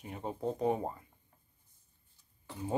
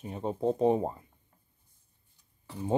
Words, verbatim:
仲有個波波環，唔好